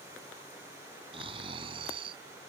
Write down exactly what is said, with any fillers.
(no speech)